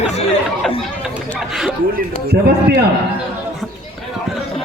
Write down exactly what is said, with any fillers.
Sebastian